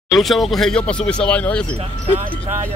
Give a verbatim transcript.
Lucha voy a coger yo para subir esa vaina, ¿verdad que sí?